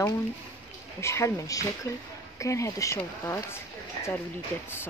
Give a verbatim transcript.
لون مش حل من شكل. كان هاد الشوربات تاع الوليدات